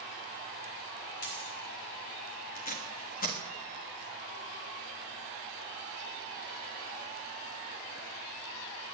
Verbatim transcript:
(no speech)